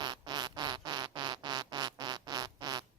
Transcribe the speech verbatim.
(no speech)